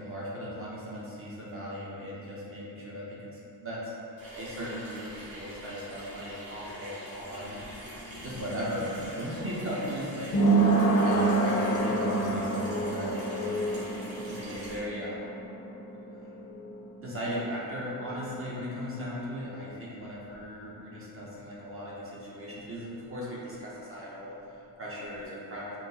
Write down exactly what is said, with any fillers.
hard, but as long as someone sees the value in just making sure that they can, that's a certain group of people that is not playing awful on just whatever. You know, just like, it's very um, deciding factor, honestly, when it comes down to it. I think whenever we're discussing like a lot of these situations, is of course we discuss societal pressures and crowd